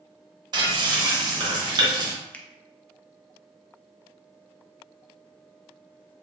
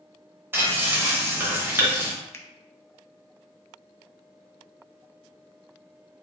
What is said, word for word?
(no speech)